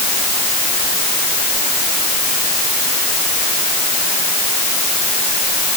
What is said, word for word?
(no speech)